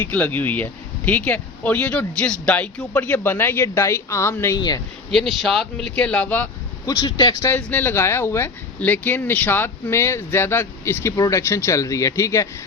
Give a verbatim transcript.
लगी हुई है, ठीक है। और ये जो जिस डाई के ऊपर ये बना है, ये डाई आम नहीं है, ये निशात मिल के अलावा कुछ टेक्सटाइल्स ने लगाया हुआ है, लेकिन निशात में ज़्यादा इसकी प्रोडक्शन चल रही है, ठीक है।